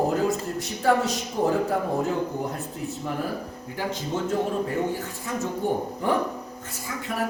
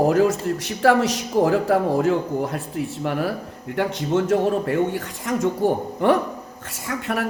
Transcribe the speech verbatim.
어려울 수도 있고 쉽다면 쉽고 어렵다면 어렵고 할 수도 있지만은 일단 기본적으로 배우기 가장 좋고 어? 가장 편한